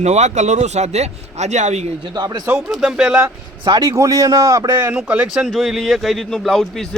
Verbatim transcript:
નવા કલરો સાથે આજે આવી ગઈ છે. તો આપણે સૌ પ્રથમ પહેલાં સાડી ખોલી અને આપણે એનું કલેક્શન જોઈ લઈએ, કઈ રીતનું બ્લાઉઝ પીસ